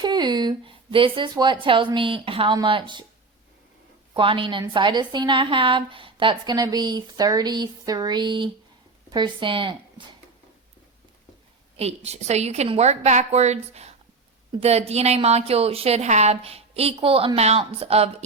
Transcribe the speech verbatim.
two, this is what tells me how much guanine and cytosine I have. That's going to be thirty-three percent each. So you can work backwards. The D N A molecule should have equal amounts of